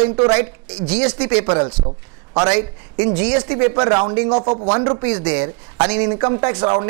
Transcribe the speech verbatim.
going to write G S T paper also. Alright, in G S T paper rounding off of one rupee is there, and in income tax rounding